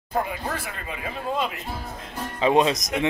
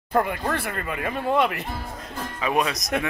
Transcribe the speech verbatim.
Probably like, where's everybody? I'm in the lobby. I was, and then